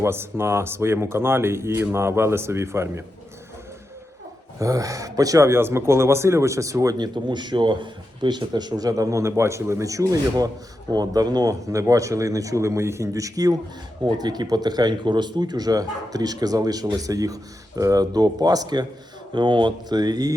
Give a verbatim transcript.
вас на своєму каналі і на Велесовій фермі. Почав я з Миколи Васильовича сьогодні, тому що пишете, що вже давно не бачили, не чули його. От, давно не бачили і не чули моїх індючків, от, які потихеньку ростуть, вже трішки залишилося їх е, до Пасхи. От, і